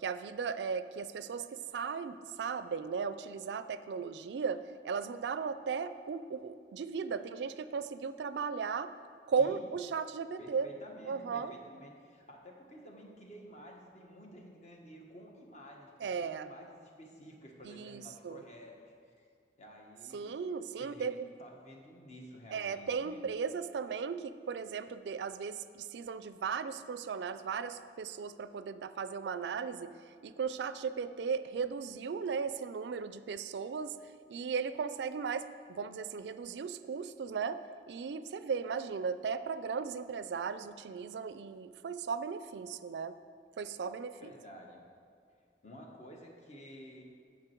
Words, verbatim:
que a vida, é, que as pessoas que sabem, sabem né, utilizar a tecnologia, elas mudaram até o, o, de vida. Tem gente que conseguiu trabalhar com Sim, o chat G P T. Perfeitamente, uhum. perfeitamente. Até porque ele também cria imagens, tem muita gente ganhando dinheiro com imagens. É. Imagens específicas para determinados projetos. Aí, sim, sim. Teve, tá vendo nisso, é, tem empresas também que, por exemplo, de, às vezes precisam de vários funcionários, várias pessoas para poder dar, fazer uma análise, e com o chat G P T reduziu, né, esse número de pessoas e ele consegue mais, vamos dizer assim, reduzir os custos, né? E você vê, imagina, até para grandes empresários utilizam e foi só benefício, né? Foi só benefício. Verdade. Uma coisa que